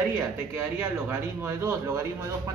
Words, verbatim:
¿Qué quedaría? Te quedaría logaritmo de dos. Logaritmo de dos,